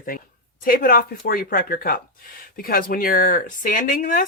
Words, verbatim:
Tape it off before you prep your cup, because when you're sanding this,